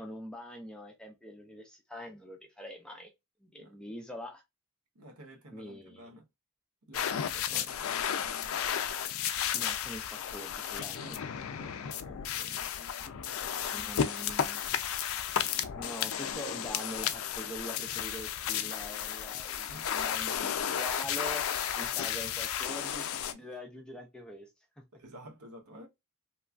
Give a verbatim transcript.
un bagno ai tempi dell'università e non lo rifarei mai. Quindi mi isola. Ma te l'hai mi... anche bene. No, sono in no, no, questo va nella categoria preferiresti il bagno virtuale in casa in quattordici, si deve aggiungere anche questo. Esatto, esatto.